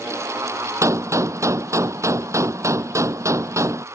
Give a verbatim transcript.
(no speech)